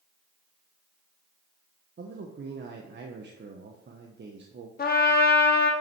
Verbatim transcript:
A little green eyed Irish girl five days old.